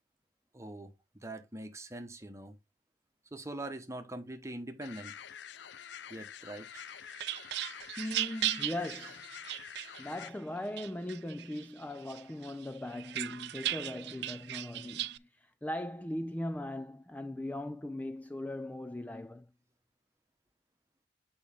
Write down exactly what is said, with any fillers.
Oh, that makes sense, you know. So solar is not completely independent yet, right? Hmm, yes, that's why many countries are working on the battery, better battery technology, like lithium ion and beyond to make solar more reliable.